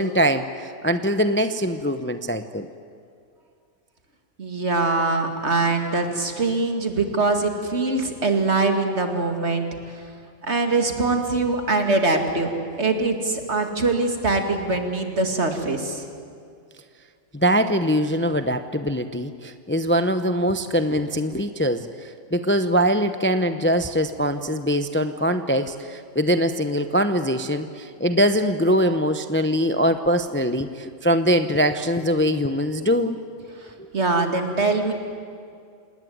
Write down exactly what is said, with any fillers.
time until the next improvement cycle. Yeah, and that's strange because it feels alive in the moment and responsive and adaptive, yet it's actually static beneath the surface. That illusion of adaptability is one of the most convincing features because while it can adjust responses based on context within a single conversation, it doesn't grow emotionally or personally from the interactions the way humans do. Yeah, then tell me